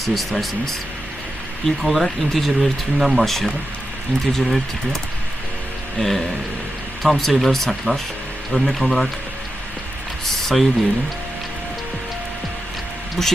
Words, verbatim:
isterseniz. İlk olarak integer veri tipinden başlayalım. Integer veri tipi e, tam sayıları saklar. Örnek olarak sayı diyelim.